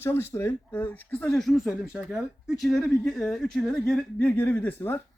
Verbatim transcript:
çalıştırayım. Ee, kısaca şunu söyleyeyim Şakir abi. üç ileri bir üç ileri geri, bir geri videsi var.